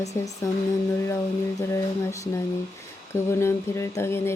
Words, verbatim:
셀 수 없는 놀라운 일들을 행하시나니 그분은 비를 땅에